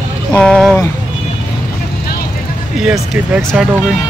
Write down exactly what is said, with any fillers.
और ये इसकी बैक साइड हो गई।